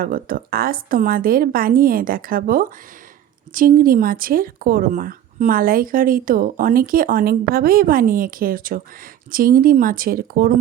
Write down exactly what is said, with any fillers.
স্বাগত। আজ তোমাদের বানিয়ে দেখাবো চিংড়ি মাছের কোরমা। মালাইকারি তো অনেকে অনেকভাবেই বানিয়ে খেয়েছো। চিংড়ি মাছের কোরমা